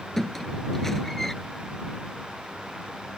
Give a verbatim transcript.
(no speech)